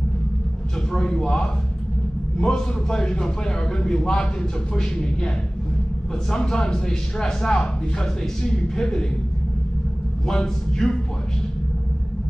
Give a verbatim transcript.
to throw you off. Most of the players you're going to play are going to be locked into pushing again. But sometimes they stress out because they see you pivoting once you've pushed.